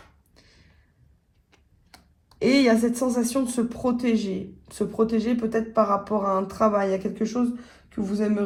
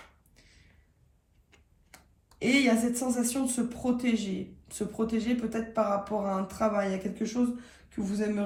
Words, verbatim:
Et il y a cette sensation de se protéger. Se protéger peut-être par rapport à un travail, à quelque chose que vous aimeriez